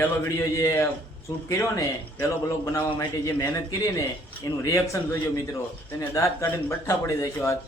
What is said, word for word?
પહેલો વિડીયો જે શૂટ કર્યો ને, પહેલો બ્લોગ બનાવવા માટે જે મહેનત કરી ને, એનું રિએક્શન જોજો મિત્રો. તેને દાંત કાઢીને બઠ્ઠા પડી જશો.